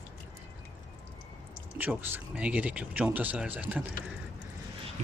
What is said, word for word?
Çok sıkmaya gerek yok. Contası var zaten.